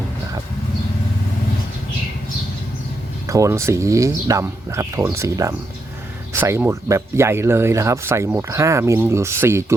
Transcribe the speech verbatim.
นะครับโทนสีดำนะครับโทนสีดำใส่หมุดแบบใหญ่เลยนะครับใส่หมุดห้ามิลอยู่สี่